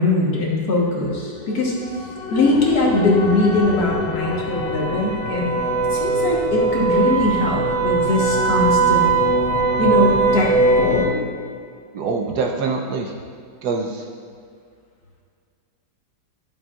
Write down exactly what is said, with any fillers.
mood and focus. Because lately I've been reading about mindful living, and it seems like it could really help with this constant, you know, tech pull. Oh, definitely. Because